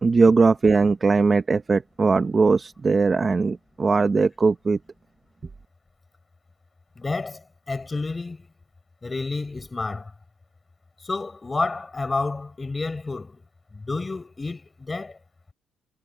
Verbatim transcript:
Geography and climate affect what grows there and what they cook with. That's actually really smart. So, what about Indian food? Do you eat that?